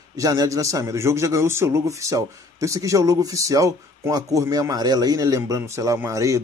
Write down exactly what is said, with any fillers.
janela de lançamento. O jogo já ganhou o seu logo oficial. Então esse aqui já é o logo oficial, com a cor meio amarela aí, né? Lembrando, sei lá, uma areia